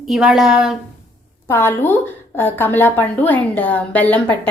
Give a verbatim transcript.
ఇవాళ పాలు, కమలా పండు అండ్ బెల్లం పట్టాను.